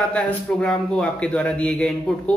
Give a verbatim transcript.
आता है उस प्रोग्राम को, आपके द्वारा दिए गए इनपुट को